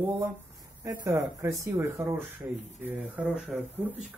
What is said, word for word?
Поло. Это красивый, хороший, э, хорошая курточка.